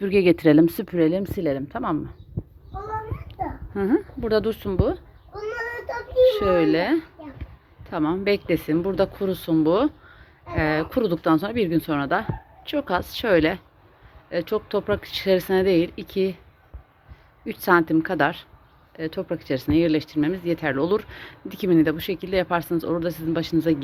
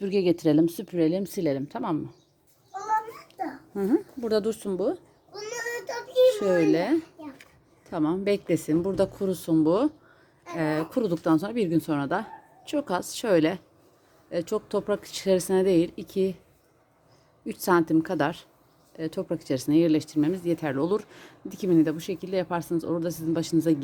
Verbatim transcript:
Süpürge getirelim, süpürelim, silelim. Tamam mı? Olabilir de. Hı hı. Burada dursun bu. Bunları takayım. Şöyle. Tamam, beklesin. Burada kurusun bu. Ee, kuruduktan sonra bir gün sonra da çok az şöyle e, çok toprak içerisine değil iki üç santim kadar e, toprak içerisine yerleştirmemiz yeterli olur. Dikimini de bu şekilde yaparsanız orada sizin başınıza